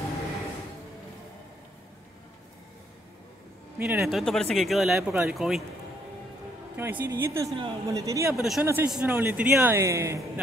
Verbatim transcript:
Miren esto, esto parece que quedó de la época del COVID. ¿Qué va a decir? Y esto es una boletería, pero yo no sé si es una boletería de...